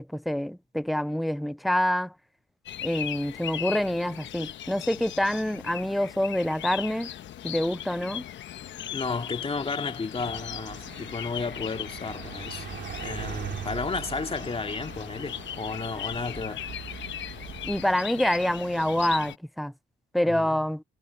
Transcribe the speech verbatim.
después se, te queda muy desmechada. Eh, se me ocurren ideas así. No sé qué tan amigo sos de la carne, si te gusta o no. No, que tengo carne picada nada más. Tipo, no voy a poder usar para eso. Eh, ¿Para una salsa queda bien, ponele? ¿O no, o nada que ver? Y para mí quedaría muy aguada, quizás. Pero